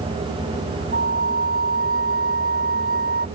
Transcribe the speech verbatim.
(no speech)